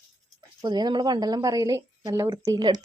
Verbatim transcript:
പൊതുവേ നമ്മൾ പണ്ടെല്ലാം പറയൽ നല്ല വൃത്തിയിലെടുത്ത്